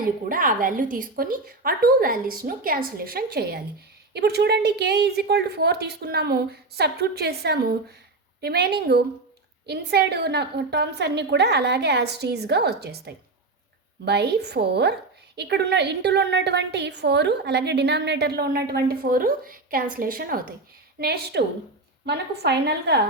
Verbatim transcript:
Value కూడా ఆ value తీసుకొని ఆ టూ వాల్యూస్ను క్యాన్సిలేషన్ చేయాలి. ఇప్పుడు చూడండి, కే ఈజ్ ఈక్వల్ టు ఫోర్ తీసుకున్నాము, సబ్స్టిట్యూట్ చేసాము, రిమైనింగ్ ఇన్సైడ్ టర్మ్స్ అన్నీ కూడా అలాగే యాజ్ టీజ్గా వచ్చేస్తాయి. బై ఫోర్, ఇక్కడ ఉన్న ఇంటులో ఉన్నటువంటి ఫోరు అలాగే డినామినేటర్లో ఉన్నటువంటి ఫోరు క్యాన్సిలేషన్ అవుతాయి. నెక్స్ట్ మనకు ఫైనల్గా